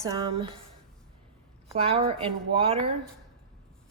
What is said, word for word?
some flour and water